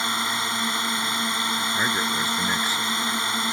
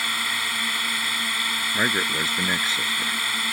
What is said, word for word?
Margaret was the next sister.